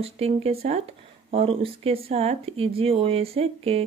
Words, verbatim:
hosting के साथ और उसके साथ ईजी ओएस के